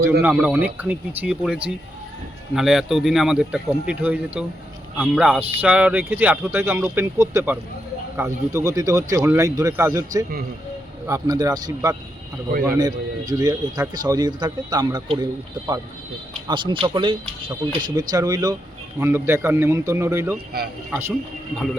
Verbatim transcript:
জন্য আমরা অনেকখানি পিছিয়ে পড়েছি, নাহলে এতদিনে আমাদেরটা কমপ্লিট হয়ে যেত। আমরা আশা রেখেছি আঠেরো তারিখে আমরা ওপেন করতে পারবো। কাজ দ্রুত গতিতে হচ্ছে, হোল নাইট ধরে কাজ হচ্ছে। আপনাদের আশীর্বাদ আর ভগবানের যদি থাকে, সহযোগিতা থাকে, তা আমরা করে উঠতে পারবো। আসুন সকলে, সকলকে শুভেচ্ছা রইল, মণ্ডপ দেখার নেমন্তন্ন রইল। আসুন, ভালো লাগে।